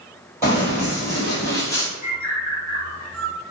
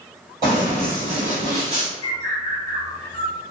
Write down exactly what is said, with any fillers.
(no speech)